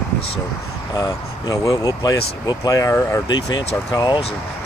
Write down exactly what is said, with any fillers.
So, uh, you know, we'll we'll play we'll play our, our defense, our calls, and